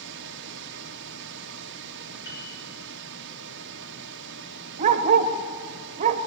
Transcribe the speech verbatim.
(no speech)